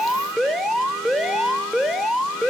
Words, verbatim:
(no speech)